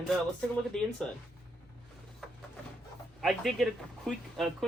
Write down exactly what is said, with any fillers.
And uh, let's take a look at the inside. I did get a quick, a quick